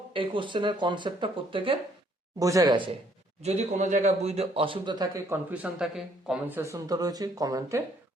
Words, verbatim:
এই কোশ্চেনের কনসেপ্টটা প্রত্যেকের বোঝা গেছে। যদি কোনো জায়গায় বুঝতে অসুবিধা থাকে, কনফিউশন থাকে, কমেন্ট সেকশন তো রয়েছে, কমেন্টে